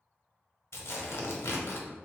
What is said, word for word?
(no speech)